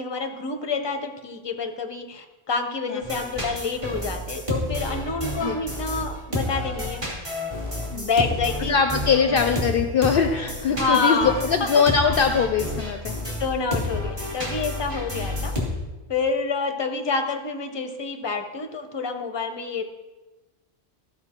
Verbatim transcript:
हमारा ग्रुप रहता है तो ठीक है, पर कभी काम की वजह से हम थोड़ा लेट हो जाते हैं, तो फिर अननोन को जी। हम इतना बताते नहीं है। बैठ गई थी। मतलब आप अकेले ट्रैवल कर रही थी और खुद ही ज़ो हाँ। मतलब ज़ोन आउट आप हो गई उस समय पे। टर्न आउट हो गई, तभी ऐसा हो गया था। फिर अ, तभी जाकर फिर मैं जैसे ही बैठती हूँ तो थोड़ा मोबाइल में ये